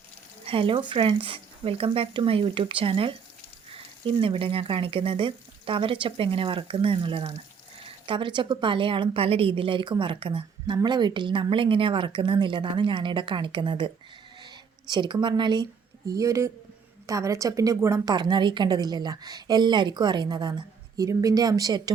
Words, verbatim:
Hello friends, welcome back to my YouTube channel. ഇന്നിവിടെ ഞാൻ കാണിക്കുന്നത് തവരച്ചപ്പ് എങ്ങനെ വറക്കുന്നത് എന്നുള്ളതാണ്. തവരച്ചപ്പ് പലയാളും പല രീതിയിലായിരിക്കും വറക്കുന്നത്. നമ്മളെ വീട്ടിൽ നമ്മളെങ്ങനെയാണ് വറക്കുന്നത് എന്നുള്ളതാണ് ഞാനിവിടെ കാണിക്കുന്നത്. ശരിക്കും പറഞ്ഞാൽ ഈ ഒരു തവരച്ചപ്പിൻ്റെ ഗുണം പറഞ്ഞറിയിക്കേണ്ടതില്ലല്ലോ, എല്ലാവർക്കും അറിയുന്നതാണ്. ഇരുമ്പിൻ്റെ അംശം ഏറ്റവും